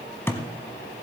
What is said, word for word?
(no speech)